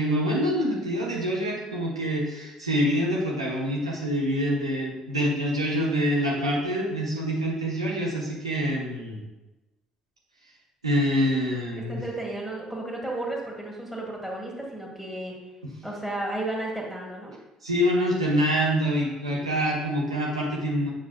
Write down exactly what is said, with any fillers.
Mamá no, en el sentido de JoJo que como que se dividen de protagonistas, se dividen de del el JoJo de la parte, eh, son diferentes JoJos, así que, mm, Está em, entretenido, no como que no te aburres porque no es un solo protagonista, sino que, o sea, ahí van alternando, ¿no? sí van alternando y ca cada como cada parte tiene una